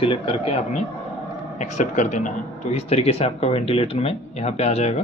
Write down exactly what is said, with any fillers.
Select करके आपने accept कर देना है। तो इस तरीके से आपका वेंटिलेटर में यहाँ पे आ जाएगा।